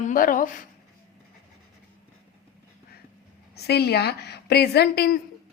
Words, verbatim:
number of cilia present in